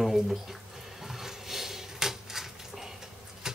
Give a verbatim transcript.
обух.